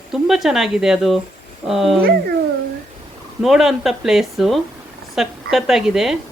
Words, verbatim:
ತುಂಬ ಚೆನ್ನಾಗಿದೆ ಅದು, ನೋಡೋ ಅಂಥ ಪ್ಲೇಸು ಸಖತ್ತಾಗಿದೆ.